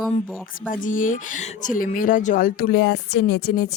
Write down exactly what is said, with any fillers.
Box বাজিয়ে ছেলেমেয়েরা জল তুলে আসছে নেচে নেচে।